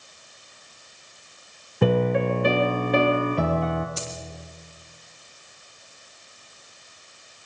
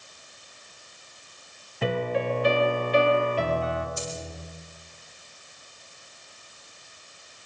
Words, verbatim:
(no speech)